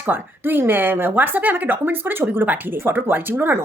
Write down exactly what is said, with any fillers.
কর, তুই হোয়াটসঅ্যাপে আমাকে ডকুমেন্টস করে ছবিগুলো পাঠিয়ে দে, ফটোর কোয়ালিটিগুলো না